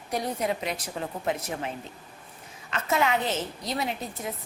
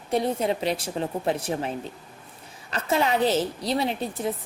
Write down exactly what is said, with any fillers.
తెలుగుతెర ప్రేక్షకులకు పరిచయం అయింది. అక్కలాగే ఈమె నటించిన